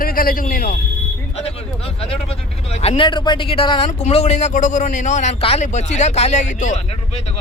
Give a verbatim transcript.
ಕಾಲೇಜಿಗೆ ನೀನು ಹನ್ನೆರಡು ರೂಪಾಯಿ ಟಿಕೆಟ್ ಅಲ್ಲ, ನಾನು ಕುಂಬಳಗುಡಿಯಿಂದ ಕೊಡಗುರು. ನೀನು ನಾನು ಖಾಲಿ ಬಸ್ ಇದೆ, ಖಾಲಿ ಆಗಿತ್ತು.